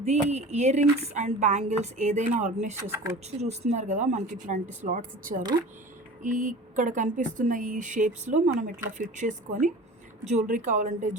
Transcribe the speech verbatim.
ఇది ear rings and bangles ఏదైనా organise చేసుకోవచ్చు. చూస్తున్నారు కదా, మనకి ఇట్లాంటి స్లాట్స్ ఇచ్చారు. ఈ ఇక్కడ కనిపిస్తున్న ఈ షేప్స్లో మనం ఇట్లా ఫిట్ చేసుకొని జ్యువెలరీ కావాలంటే